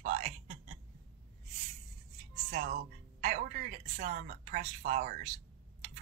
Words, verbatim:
by. So I ordered some pressed flowers